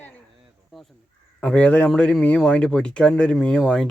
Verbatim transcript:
അപ്പോൾ ഏതാ നമ്മളൊരു മീൻ വാങ്ങിയിട്ട് പൊരിക്കാനുള്ള ഒരു മീൻ വാങ്ങിയിട്ട്